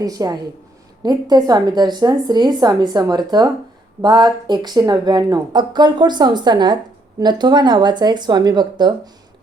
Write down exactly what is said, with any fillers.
दिवशी आहे. नित्य स्वामी दर्शन श्री स्वामी समर्थ भाग एकशे नव्याण्णव. अक्कलकोट संस्थानात नथोबा नावाचा एक स्वामी भक्त